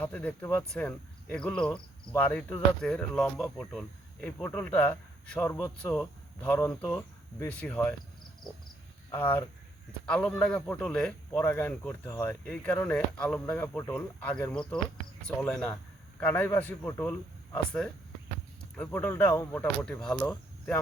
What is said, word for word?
সাথে দেখতে পাচ্ছেন এগুলো বারিটু জাতের লম্বা পটল। এই পটলটা সর্বোচ্চ ধরন তো বেশি হয়, আর আলমডাঙ্গা পটলে পরাগায়ন করতে হয়, এই কারণে আলমডাঙ্গা পটল আগের মতো চলে না। কানাইবাসী পটল আছে, ওই পটলটাও মোটামুটি ভালো।